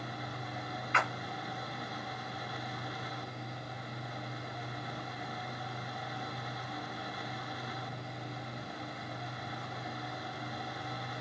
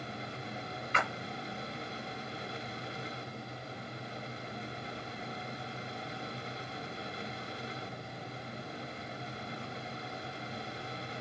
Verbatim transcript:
(no speech)